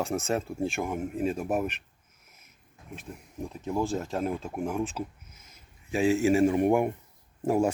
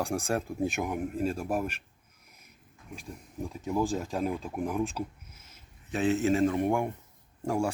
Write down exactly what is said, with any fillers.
Власне все, тут нічого і не додавиш. Бачите, на такі лози, а тягне отаку нагрузку. Я її і не нормував. На